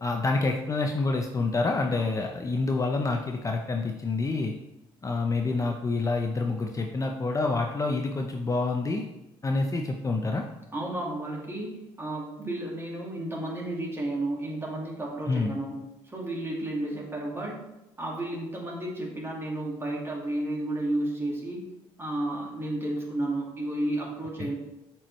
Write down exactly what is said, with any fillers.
ఆ! దానికి ఎక్స్‌ప్లనేషన్ గూడా ఇస్తూ ఉంటారా? అంటే ఇందువల్ల నాకిది కరెక్ట్ అనిపిచ్చింది. ఆహ్, మేబీ నాకు ఇలా ఇద్దరు, ముగ్గురు చెప్పినా కూడా వాటిలో ఇది కొంచెం బావుంది అనేసి చెప్తూ ఉంటారా? అవునవును. వాళ్ళకి ఆహ్, వీళ్ళు నేను ఇంతమందిని రీచ్ అయ్యాను. ఇంతమందికి అప్రోచ్ హ్మ్. అయ్యాను. సో, వీళ్ళు ఇట్లా ఇట్లా చెప్పారు. బట్ ఆహ్, వీళ్ళు ఇంతమందికి చెప్పినా నేను బయట వేరేది గూడా యూజ్ చేసి ఆహ్, నేను తెలుసుకున్నాను. ఇగో ఈ అప్రోచ్ ఓకే. అయి